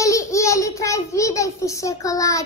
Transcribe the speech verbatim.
Ele, e ele traz vida esse chocolate.